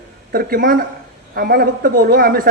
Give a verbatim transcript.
तर किमान आम्हाला फक्त बोलवा, आम्ही